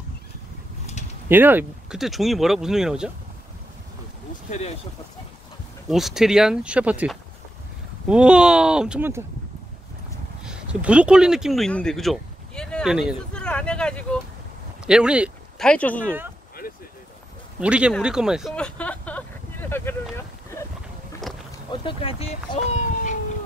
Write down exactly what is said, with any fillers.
얘네가 그때 종이 뭐라 무슨 종이 나오죠? 오스트레리안 셰퍼트. 오스트레리안 셰퍼트. 우와 엄청 많다. 보도콜리 느낌도 있는데 그죠? 얘는 얘는, 얘는. 수술을 안 해가지고. 얘 우리 다 했죠 수술. 안 했어요 저희가. 우리 개 우리 것만 했어. 그러면 어떡하지? 어...